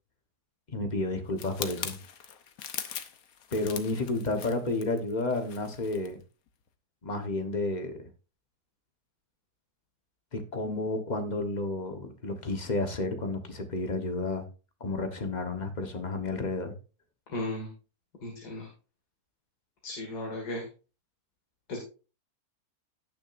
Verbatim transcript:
y me pidió disculpas por eso. Pero mi dificultad para pedir ayuda nace más bien de, de cómo cuando lo, lo quise hacer, cuando quise pedir ayuda, cómo reaccionaron las personas a mi alrededor. Mm, entiendo. Sí, la verdad que es-